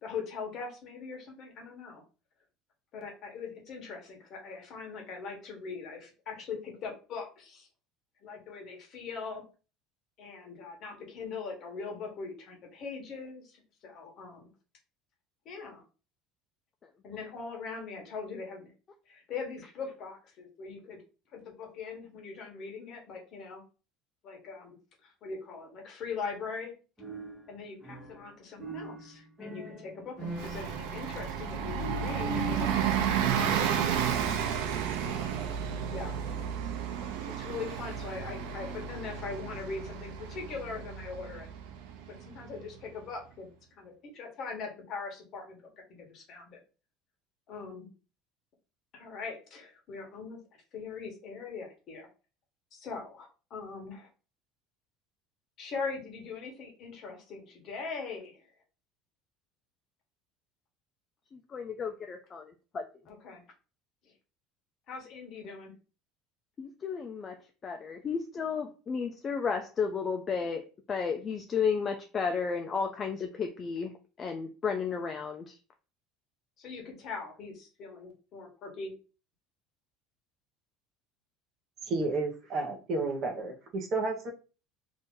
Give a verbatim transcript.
the hotel guest maybe or something. I don't know. But I, I, it's interesting because I, I find like I like to read. I've actually picked up books. I like the way they feel. And uh, not the Kindle, like a real book where you turn the pages. So, um, yeah. And then all around me, I told you they have they have these book boxes where you could put the book in when you're done reading it, like, you know, like, um, what do you call it, like free library, and then you pass it on to someone else, and you can take a book, and if there's anything interesting that you can read. Yeah, it's really fun, so I, I, I, but then if I want to read something particular, then I order it. But sometimes I just pick a book, and it's kind of interesting. That's how I met the Paris apartment book. I think I just found it. Um, all right, we are almost at Fairies area here. So, um, Sherry, did you do anything interesting today? She's going to go get her phone. It's plugged in. Okay. How's Indy doing? He's doing much better. He still needs to rest a little bit, but he's doing much better and all kinds of pippy and running around. So you could tell he's feeling more perky. He is uh, feeling better. He still has some